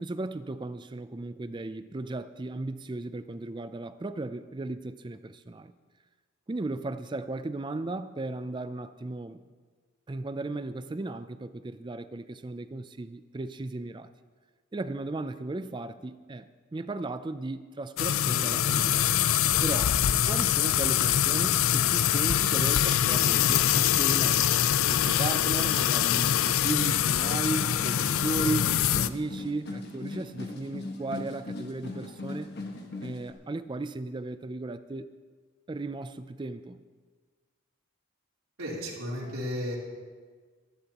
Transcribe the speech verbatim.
e soprattutto quando ci sono comunque dei progetti ambiziosi per quanto riguarda la propria re realizzazione personale. Quindi volevo farti, sai, qualche domanda per andare un attimo a inquadrare meglio questa dinamica e poi poterti dare quelli che sono dei consigli precisi e mirati. E la prima domanda che vorrei farti è: mi hai parlato di trascurazione della famiglia, però quali sono quelle persone che tu pensi di aver trascurato di più? Il tuo partner, magari i figli, i familiari, i genitori, gli amici? Ecco, riusciresti a definirmi qual è la categoria di persone eh, alle quali senti di aver, tra virgolette, rimosso più tempo? Beh, sicuramente